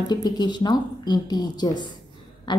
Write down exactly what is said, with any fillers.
multiplication of integers.